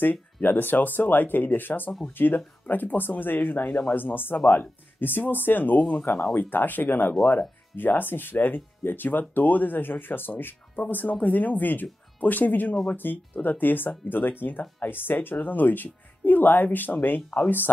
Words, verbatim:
já deixar o seu like aí, deixar a sua curtida, para que possamos aí ajudar ainda mais o nosso trabalho. E se você é novo no canal e está chegando agora, já se inscreve e ativa todas as notificações para você não perder nenhum vídeo, pois tem vídeo novo aqui toda terça e toda quinta às sete horas da noite, e lives também aos sábados.